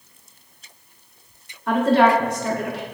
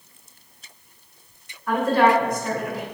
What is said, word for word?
Out of the darkness started a